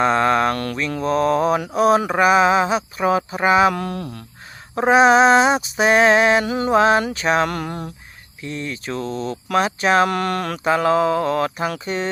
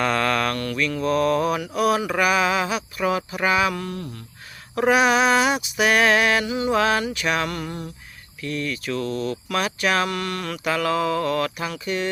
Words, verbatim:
ต่างวิงวอนอ้อนรักพรอดพรำรักแสนหวานช่ำพี่จูบมัดจำตลอดทั้งคืน